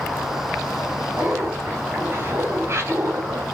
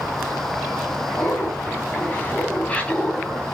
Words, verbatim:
(no speech)